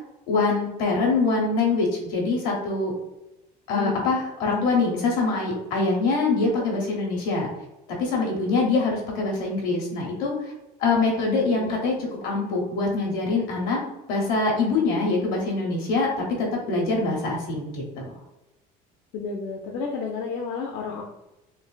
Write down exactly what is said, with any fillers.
one parent, one language. Jadi satu, eee, apa, orang tua nih, misal sama ay ayahnya dia pakai bahasa Indonesia, tapi sama ibunya dia harus pakai bahasa Inggris. Nah itu, eee, metode yang katanya cukup ampuh buat ngajarin anak bahasa ibunya, yaitu bahasa Indonesia, tapi tetap belajar bahasa asing, gitu. Bener bener, tapi kan kadang-kadang ya malah orang